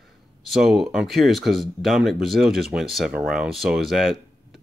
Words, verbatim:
So I'm curious because Dominic Breazeale just went seven rounds. So is that